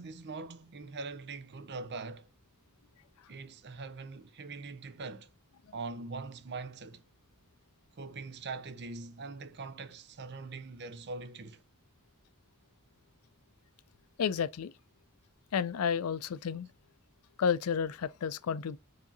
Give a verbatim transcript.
is not inherently good or bad, it's heaven- heavily depend on one's mindset, coping strategies, and the context surrounding their solitude. Exactly. And I also think cultural factors contribute